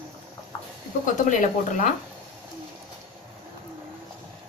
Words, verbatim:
இப்போ கொத்தமல்லி இலை போட்டுடலாம்.